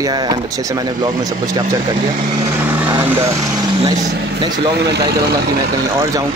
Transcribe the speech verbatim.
And अच्छे से मैंने व्लॉग में सब कुछ कैप्चर कर लिया एंड नेक्स्ट नेक्स्ट व्लॉग में मैं ट्राई करूँगा कि मैं कहीं और जाऊँ।